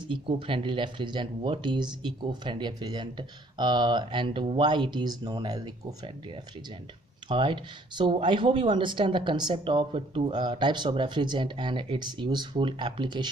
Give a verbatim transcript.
eco-friendly refrigerant, what is eco-friendly refrigerant, uh, and why it is known as eco-friendly refrigerant. All right, so I hope you understand the concept of two uh, types of refrigerant and its useful application.